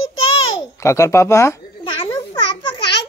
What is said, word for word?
काकर पापा दानू पापा काय